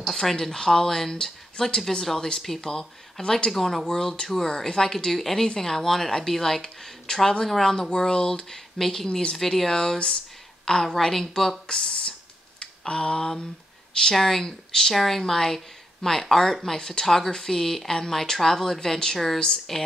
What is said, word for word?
a friend in Holland. I'd like to visit all these people. I'd like to go on a world tour. If I could do anything I wanted, I'd be like traveling around the world, making these videos, uh, writing books, um, sharing sharing my my art, my photography, and my travel adventures. And